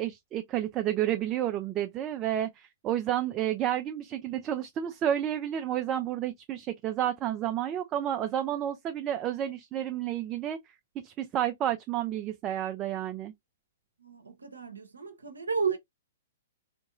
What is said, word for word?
eşit kalitede görebiliyorum dedi ve o yüzden e, gergin bir şekilde çalıştığımı söyleyebilirim. O yüzden burada hiçbir şekilde zaten zaman yok ama zaman olsa bile özel işlerimle ilgili hiçbir sayfa açmam bilgisayarda yani. Ha, o kadar diyorsun ama kamera olayı